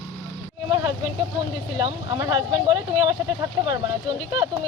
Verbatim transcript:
আমার হাজবেন্ডকে ফোন দিয়েছিলাম, আমার হাজবেন্ড বলে তুমি আমার সাথে থাকতে পারবে না চন্দ্রিকা, তুমি